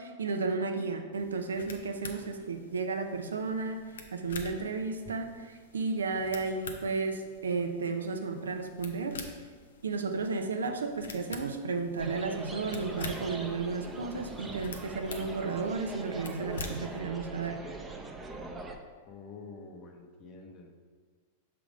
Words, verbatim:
y nos dan una guía. Entonces lo que hacemos es que llega la persona, hacemos la entrevista y ya de ahí pues eh, tenemos una semana para responder y nosotros en ese lapso pues ¿qué hacemos? Preguntarle al asesor y cuáles son las cosas y tenemos que ser muy informadores y preguntar a la persona que tenemos que dar. Oh, entiendo.